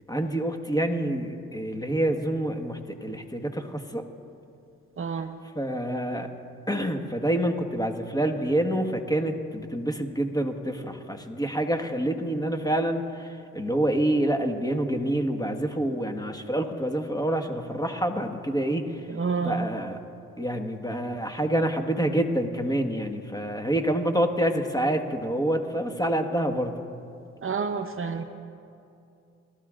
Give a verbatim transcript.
عندي أخت يعني آه، اللي هي ذو المحت- الاحتياجات الخاصة. اه. ف... فدايما كنت بعزف لها البيانو، فكانت بتنبسط جدا وبتفرح. فعشان دي حاجة خلتني ان انا فعلا اللي هو ايه، لا البيانو جميل وبعزفه يعني. عشان في الاول كنت بعزفه في الاول عشان افرحها، بعد كده ايه اه. بقى يعني بقى حاجة انا حبيتها جدا كمان يعني. فهي كمان بتقعد تعزف ساعات كده اهوت، فبس على قدها برضه. اه فعلا.